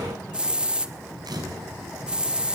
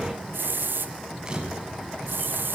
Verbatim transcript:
(no speech)